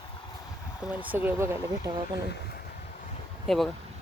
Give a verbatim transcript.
तुम्हाला सगळं बघायला भेटावं म्हणून. हे बघा